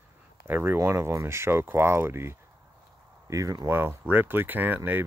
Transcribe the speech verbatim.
Every one of them is show quality. Even, well, Ripley can't, Navy